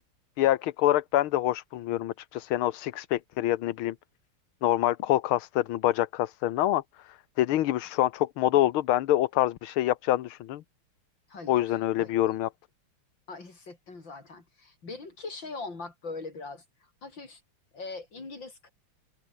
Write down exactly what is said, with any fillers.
Bir erkek olarak ben de hoş bulmuyorum açıkçası. Yani o six pack'leri ya da ne bileyim normal kol kaslarını, bacak kaslarını ama dediğin gibi şu an çok moda oldu. Ben de o tarz bir şey yapacağını düşündüm. O Hadi yüzden öyle bir hadi. yorum yaptım. Aa, hissettim zaten. Benimki şey olmak böyle biraz. Hafif e, İngiliz